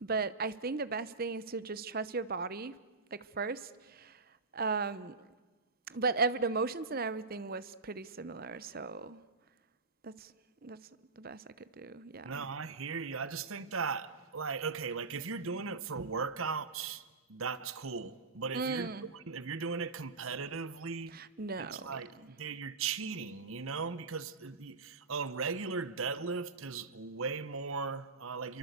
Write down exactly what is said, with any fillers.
But I think the best thing is to just trust your body, like first. Um, but every the motions and everything was pretty similar, so that's that's the best I could do. Yeah. No, I hear you. I just think that, like, okay, like if you're doing it for workouts, that's cool. But if mm. you're doing, if you're doing it competitively, no, it's like, dude, you're cheating, you know, because the, a regular deadlift is way more uh, like you're